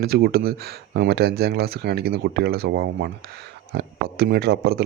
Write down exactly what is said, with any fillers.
ഒന്നിച്ച് കൂട്ടുന്നത് മറ്റേ അഞ്ചാം ക്ലാസ് കാണിക്കുന്ന കുട്ടികളുടെ സ്വഭാവമാണ്. പത്ത് മീറ്റർ അപ്പുറത്തുള്ള